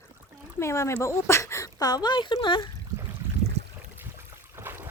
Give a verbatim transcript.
แม่ว่าแม่บอกอู้ปลาปลาว่ายขึ้นมา